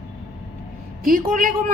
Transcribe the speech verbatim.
কি করলে গো?